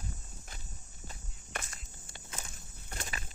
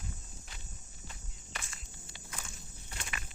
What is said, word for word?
(no speech)